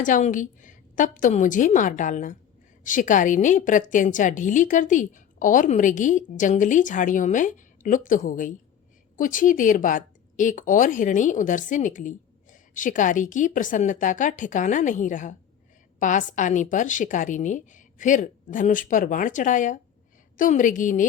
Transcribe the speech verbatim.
जाऊंगी, तब तुम मुझे मार डालना। शिकारी ने प्रत्यंचा ढीली कर दी और मृगी जंगली झाड़ियों में लुप्त हो गई। कुछ ही देर बाद एक और हिरणी उधर से निकली। शिकारी की प्रसन्नता का ठिकाना नहीं रहा। पास आने पर शिकारी ने फिर धनुष पर बाण चढ़ाया तो मृगी ने